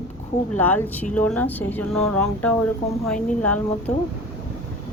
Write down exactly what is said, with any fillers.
খুব লাল ছিল না, সেই জন্য রঙটাও এরকম হয়নি লাল মতো।